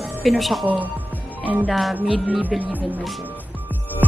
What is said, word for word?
pinush ako and uh, made me believe in myself.